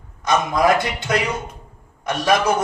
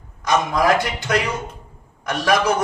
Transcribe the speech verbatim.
आप मराठी थयू अल्लाह को